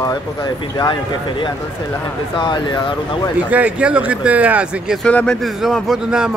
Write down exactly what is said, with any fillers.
A época de fin de año, que es feriado, entonces la gente sale a dar una vuelta. ¿Y qué, qué es lo que ustedes hacen? ¿Que solamente se toman fotos nada más?